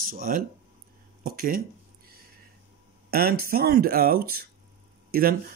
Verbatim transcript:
السؤال. اوكي and found out. إذا